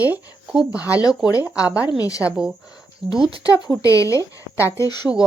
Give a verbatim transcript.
খুব ভালো করে আবার মেশাবো। দুধটা ফুটে এলে তাতে সুগন্ধ